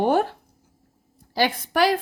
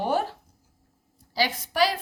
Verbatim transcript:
four, x by